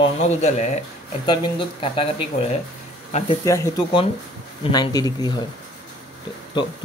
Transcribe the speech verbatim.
কৰ্ণ দুডালে এটা বিন্দুত কাটাকাটি কৰে আৰু তেতিয়া হেতু কোণ ninety ডিগ্ৰী হয়। তো